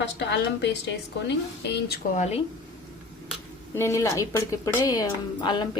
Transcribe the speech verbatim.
First అల్లం paste వేసుకొని వేయించుకోవాలి. నేను ఇలా ఇప్పటికిప్పుడే అల్లం